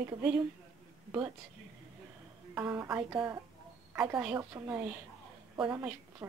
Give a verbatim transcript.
make a video, but uh, I got I got help from my well not my friend.